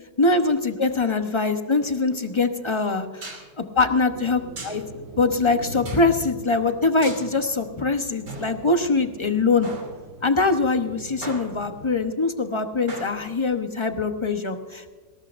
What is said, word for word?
Not even to get an advice, not even to get a, a partner to help you fight, but like suppress it, like whatever it is, just suppress it, like go through it alone. And that's why you will see some of our parents, most of our parents are here with high blood pressure